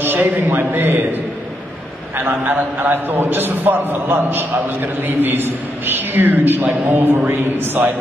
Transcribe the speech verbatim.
shaving my beard, and I, and I, and I thought, just for fun, for lunch, I was going to leave these huge, like, Wolverine side